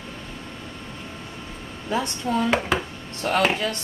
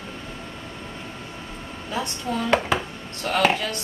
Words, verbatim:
last one. So I'll just